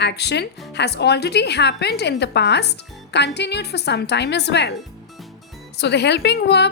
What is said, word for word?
action has already happened in the past, continued for some time as well. So the helping verb